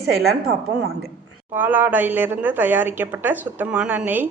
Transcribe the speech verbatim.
செய்யலான்னு பார்ப்போம் வாங்க. பாலாடையிலிருந்து தயாரிக்கப்பட்ட சுத்தமான நெய்